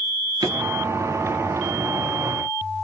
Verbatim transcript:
(no speech)